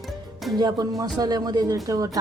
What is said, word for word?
म्हणजे आपण मसाल्यामध्ये जर